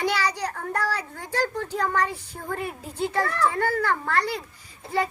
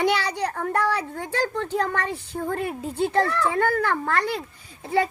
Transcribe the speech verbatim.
અને આજે અમદાવાદ વેજલપુરથી અમારી શિહોરી ડિજિટલ ચેનલના માલિક એટલે